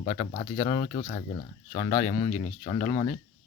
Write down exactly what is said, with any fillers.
বা একটা বাতি জ্বালানোর কেউ থাকবে না। চণ্ডাল এমন জিনিস, চণ্ডাল মানে